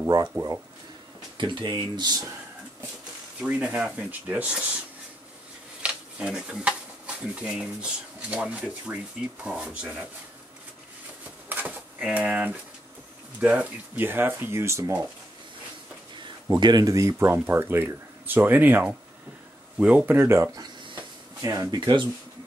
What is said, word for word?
Rockwell. Contains three and a half inch discs, and it com contains one to three E PROMs in it, and that you have to use them all. We'll get into the E PROM part later. So anyhow, we open it up, and because